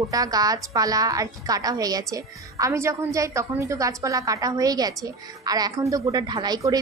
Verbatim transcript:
গোটা গাছপালা আর কি কাটা হয়ে গেছে। আমি যখন যাই তখনই তো গাছপালা কাটা হয়ে গেছে, আর এখন তো গোটা ঢালাই করে